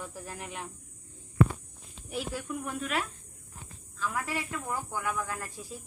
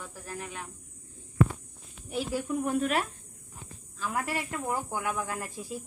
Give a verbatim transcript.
কথা জানালাম। এই দেখুন বন্ধুরা, আমাদের একটা বড় কলা বাগান আছে, সেই